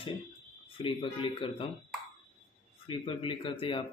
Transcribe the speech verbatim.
Free पर click करता हूँ। फ्री पर क्लिक करते ही आप